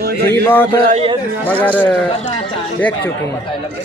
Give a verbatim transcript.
थोड़ी बहुत मगर देख चुके हैं।